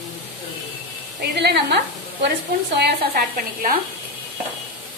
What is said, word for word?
இதுல நம்ம ஒரு ஸ்பூன் சோயா சாஸ் ஆட் பண்ணிக்கலாம்.